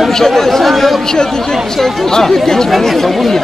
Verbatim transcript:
Bir şey diyecek, bir şey diyecek.